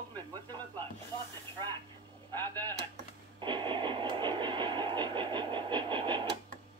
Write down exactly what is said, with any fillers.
What's it look like? It's off the track. How about it?